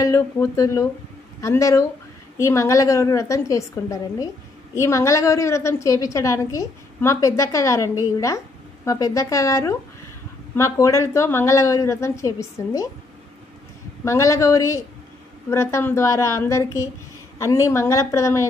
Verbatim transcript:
కూతుర్లు అందరూ ఈ మంగళగౌరి వ్రతం చేసుకుంటారండి. ఈ మంగళగౌరి వ్రతం చేపించడానికి మా పెద్దక్క గారండి ఈవిడ మా పెద్దక్క గారు మా కోడలతో మంగళగౌరి వ్రతం చేపిస్తుంది. మంగళగౌరి వ్రతం ద్వారా అందరికీ అన్ని మంగళప్రదమైన